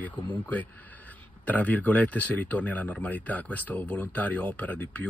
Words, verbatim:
che comunque tra virgolette si ritorni alla normalità. Questo volontario opera di più.